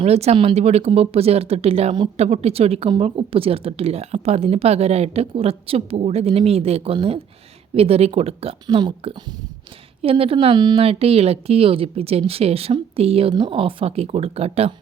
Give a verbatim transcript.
നമ്മൾ ചമ്മന്തി പൊടിക്കുമ്പോൾ ഉപ്പ് ചേർത്തിട്ടില്ല, മുട്ട പൊട്ടിച്ചൊഴിക്കുമ്പോൾ ഉപ്പ് ചേർത്തിട്ടില്ല. അപ്പോൾ അതിന് പകരമായിട്ട് കുറച്ച് ഉപ്പ് കൂടെ ഇതിന് മീതേക്കൊന്ന് വിതറി കൊടുക്കാം നമുക്ക്. എന്നിട്ട് നന്നായിട്ട് ഇളക്കി യോജിപ്പിച്ചതിന് ശേഷം തീ ഒന്ന് ഓഫാക്കി കൊടുക്കാം കേട്ടോ.